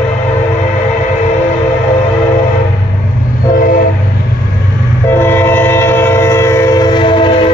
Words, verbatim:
(no speech)